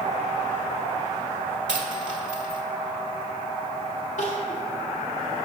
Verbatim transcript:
(no speech)